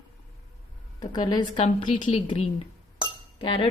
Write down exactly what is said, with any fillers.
The color is completely green. Carrot